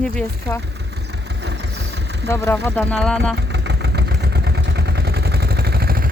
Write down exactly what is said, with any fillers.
Niebieska. Dobra, woda nalana.